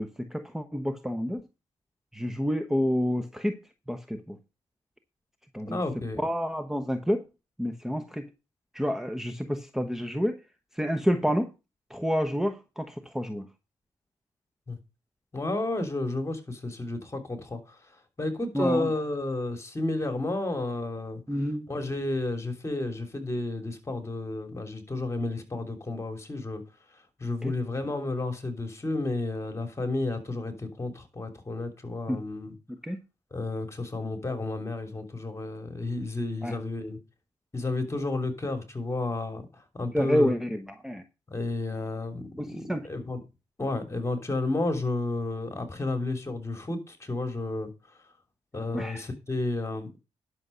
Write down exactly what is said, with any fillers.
c'est quatre ans de boxe thaïlandaise. Je jouais au street basketball. C'est-à-dire Ah, que ok. c'est pas dans un club, mais c'est en street. Tu vois, je sais pas si tu as déjà joué. C'est un seul panneau, trois joueurs contre trois joueurs. Hmm. Ouais, ouais, ouais, je, je vois ce que c'est, c'est du trois contre trois. Bah écoute, Voilà. euh, similairement, euh, Mhm. moi j'ai j'ai fait, j'ai fait des, des sports de... bah, j'ai toujours aimé les sports de combat aussi. Je, je Ok. voulais vraiment me lancer dessus, mais euh, la famille a toujours été contre, pour être honnête, tu vois. Hmm. hum, Ok. Euh, que ce soit mon père ou ma mère, ils ont toujours, euh, ils, ils Ouais. avaient, ils avaient toujours le cœur, tu vois, un C'est vrai, peu. oui. Bah, ouais. Et, euh, Aussi simple. évent- ouais, éventuellement, je, après la blessure du foot, tu vois, je, euh, Ouais. c'était, euh,